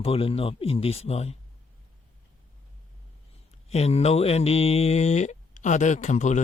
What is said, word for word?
pulling up in this way. And no any other component